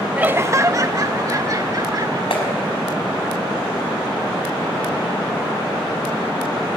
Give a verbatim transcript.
(no speech)